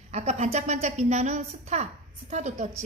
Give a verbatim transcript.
아까 반짝반짝 빛나는 스타, 스타도 떴지.